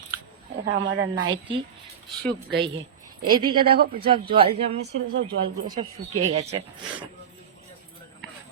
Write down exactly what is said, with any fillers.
हमारा नाइटी सूख गई है। এইদিকে দেখো সব জল জমেছিল, সব জলগুলো সব শুকিয়ে গেছে।